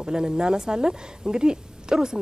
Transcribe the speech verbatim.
ብለን እናነሳለን እንግዲህ ጥሩ